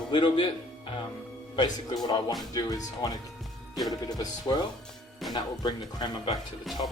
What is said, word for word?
a little bit. Um, basically what I want to do is I want to give it a bit of a swirl, and that will bring the crema back to the top.